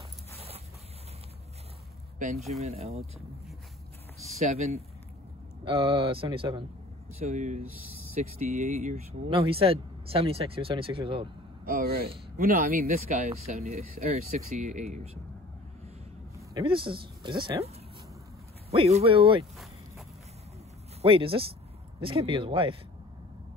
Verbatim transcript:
Benjamin Elton. Seven. Uh, seventy-seven. So he was sixty-eight years old? No, he said seventy-six. He was seventy-six years old. Oh, right. Well, no, I mean, this guy is seventy, or sixty-eight years old. Maybe this is... Is this him? Wait, wait, wait, wait. Wait, is this... This can't be his wife.